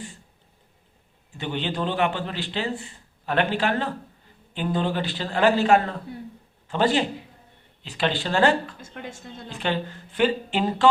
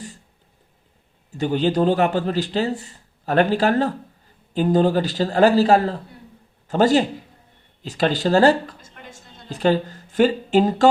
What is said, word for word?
देखो ये दोनों का आपस में डिस्टेंस अलग निकालना, इन दोनों का डिस्टेंस अलग निकालना, समझ गए? इसका डिस्टेंस अलग, इसका, फिर इनका